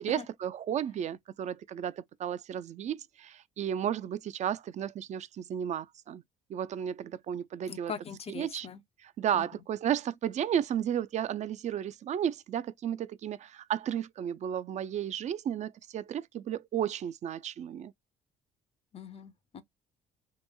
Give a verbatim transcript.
интерес, Мгм. такое хобби, которое ты когда-то пыталась развить, и, может быть, сейчас ты вновь начнешь этим заниматься. И вот он мне тогда, помню, М, подарил как этот скетч. интересно. Да, Мгм. такое, знаешь, совпадение. На самом деле, вот я анализирую рисование всегда какими-то такими отрывками было в моей жизни, но это все отрывки были очень значимыми. Мгм. М.